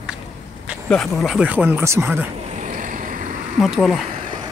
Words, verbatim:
لاحظوا لاحظوا يا اخوان القسم هذا مطوله